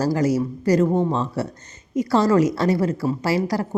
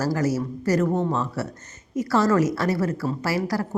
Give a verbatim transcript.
தங்களையும் பெறுவோமாக. இக்காணொளி அனைவருக்கும் பயன் தரக்கூடிய